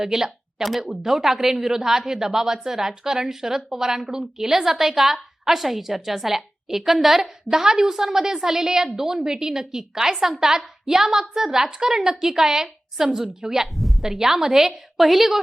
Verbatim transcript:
गेलं। त्यामुळे उद्धव ठाकरेंविरोधात हे दबावाचं राजकारण शरद पवारांकडून केलं जातंय का, अशाही चर्चा झाल्या। एकंदर दहा दिवसांमध्ये झालेल्या या दोन भेटी नक्की काय सांगतात, यामागचं राजकारण नक्की काय आहे समजून घेऊया। तर यामध्ये पहिली गोष्ट